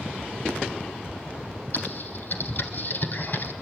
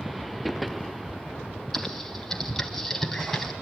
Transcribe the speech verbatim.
(no speech)